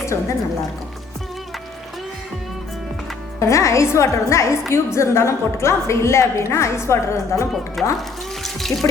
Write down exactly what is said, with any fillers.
Taste வந்து நல்லாயிருக்கும். Ice water வந்து ஐஸ் க்யூப்ஸ் இருந்தாலும் போட்டுக்கலாம், அப்படி இல்லை அப்படின்னா ஐஸ் வாட்டர் இருந்தாலும் போட்டுக்கலாம். இப்படி